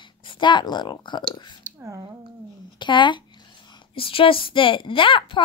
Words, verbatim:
It's that little cove. Okay? It's just that that part